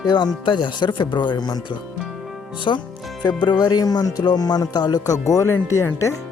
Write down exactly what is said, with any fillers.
ఇవంతా చేస్తారు ఫిబ్రవరి మంత్లో. సో ఫిబ్రవరి మంత్లో మన తాలూకా గోల్ ఏంటి అంటే